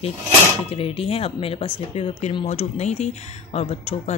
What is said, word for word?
Cake cake ready है। अब मेरे पास व्हिपिंग क्रीम मौजूद नहीं थी और बच्चों का